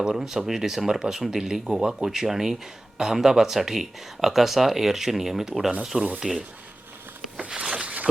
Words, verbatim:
वरून सव्वीस डिसेंबरपासून दिल्ली, गोवा, कोची आणि अहमदाबादसाठी अकासा एअरची नियमित उड्डाणं सुरू होतील.